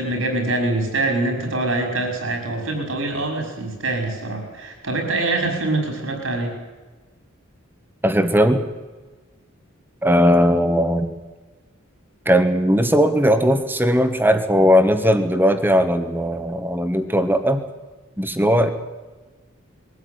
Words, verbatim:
اللي جامد يعني ويستاهل ان انت تقعد عليه ثلاث ساعات. هو فيلم طويل اه بس يستاهل الصراحه. طب انت ايه اخر فيلم انت اتفرجت عليه؟ آخر فيلم آه كان لسه برضه يعتبر في السينما، مش عارف هو نزل دلوقتي على ال- على النت ولا لأ، بس اللي هو